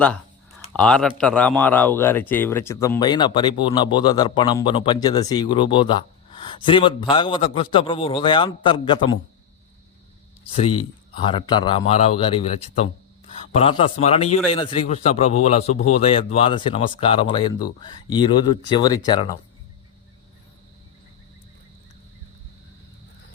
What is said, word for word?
ఆరట్ల రామారావు గారిచే విరచితమైన పరిపూర్ణ బోధదర్పణంబను పంచదశి గురుబోధ శ్రీమద్భాగవత కృష్ణ ప్రభు హృదయాంతర్గతము. శ్రీ ఆరట్ల రామారావు గారి విరచితం. ప్రాతస్మరణీయులైన శ్రీకృష్ణ ప్రభువుల శుభోదయ ద్వాదశి నమస్కారముల యందు ఈరోజు చివరి చరణం.